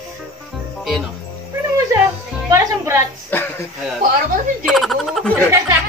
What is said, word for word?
Ayan o. Ano mo siya? Para siyang brats. Para kasi Diego.